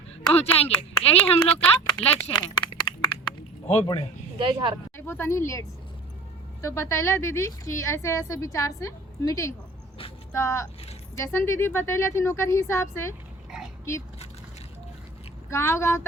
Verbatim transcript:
पहुंचाएंगे, यही हम लोग का लक्ष्य है। बहुत बढ़िया। जय झारखंड। वो तनी लेट से तो बतैला दीदी कि ऐसे ऐसे विचार से मीटिंग हो, तो जैसन दीदी बतैले थी ओकर हिसाब से कि गांव गांव